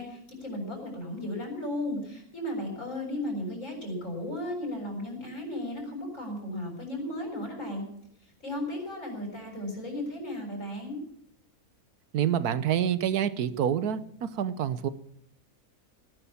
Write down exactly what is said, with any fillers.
giúp cho mình bớt lạc lõng dữ lắm luôn. Nhưng mà bạn ơi, nếu mà những cái giá trị cũ á, như là lòng nhân ái nè, nó không có còn phù hợp với nhóm mới nữa đó bạn, thì không biết á là người ta thường xử lý như thế nào vậy bạn? Nếu mà bạn thấy cái giá trị cũ đó nó không còn phù